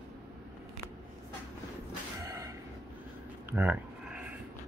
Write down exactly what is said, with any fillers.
All right.